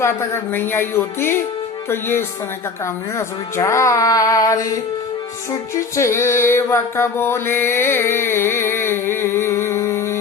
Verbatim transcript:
बात अगर नहीं आई होती तो ये इस तरह का काम नहीं होता। विचार सुचि सेवक बोले